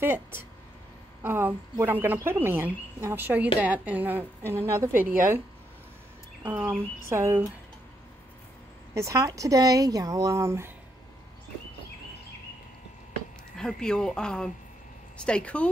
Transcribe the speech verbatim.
fit uh, what I'm going to put them in. And I'll show you that in, a, in another video. Um, so, it's hot today, y'all. Um, I hope you'll uh, stay cool.